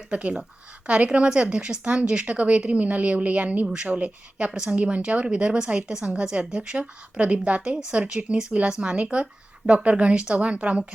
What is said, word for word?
व्यक्त केलं. कार्यक्रमाचे अध्यक्षस्थान ज्येष्ठ कवयित्री मिनल येवले यांनी भूषवले. या प्रसंगी मंचावर विदर्भ साहित्य संघाचे अध्यक्ष प्रदीप दाते, सरचिटणीस विलास मानेकर, डॉक्टर गणेश चव्हाण प्रामुख्याने